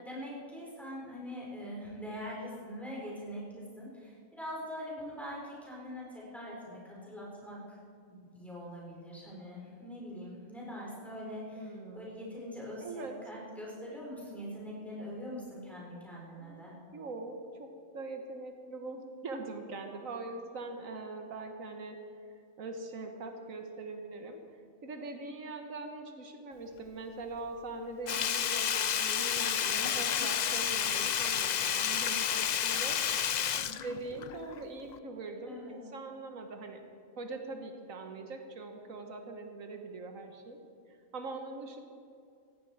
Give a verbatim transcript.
Demek ki sen, hani, eee, değerlisin ve yeteneklisin. Biraz da, hani, bunu belki kendine tekrar etmek, hatırlatmak iyi olabilir. Hani, ne bileyim, ne dersin? Öyle, Hımm. böyle yeterince öz Evet. şefkat gösteriyor musun? Yeteneklerini övüyor musun kendi kendine de? Yok, çok da yetenekli bulmuyordum kendimi. O yüzden, eee, belki, hani, öz şefkat gösterebilirim. Bir de dediğin yönden hiç düşünmemiştim. Mesela o sahnede yalnız olmam, onun olduğunu hep yaptığım yanlışı anlatmam, hani, şeklinde dediğin çok iyi kıvırdım. Kimse Evet. anlamadı. Hani, hoca tabii ki de anlayacak çünkü o zaten ezbere biliyor her şeyi. Ama onun dışın